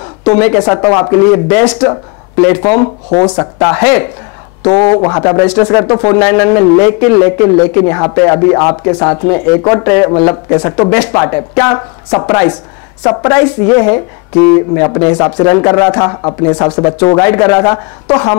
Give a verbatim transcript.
तो मैं कह सकता हूं आपके लिए बेस्ट प्लेटफॉर्म हो सकता है। तो वहां पे आप रजिस्टर करते हो फोर नाइन नाइन में, लेकिन लेकिन लेकिन यहाँ पे अभी आपके साथ में एक और मतलब कह सकते हो बेस्ट पार्ट है क्या, सरप्राइज। सरप्राइज ये है कि मैं अपने हिसाब से रन कर रहा था, अपने हिसाब से बच्चों को गाइड कर रहा था, तो हम